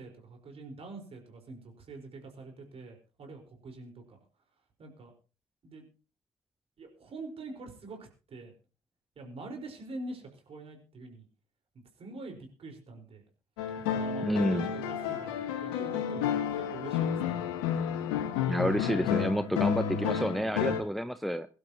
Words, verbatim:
とか白人男性とかそういう属性付けがされてて、あるいは黒人とかなんかで、いや本当にこれすごくって、いやまるで自然にしか聞こえないっていうふうにすごいびっくりしたんで、うん、いや嬉しいですね。もっと頑張っていきましょうね。ありがとうございます。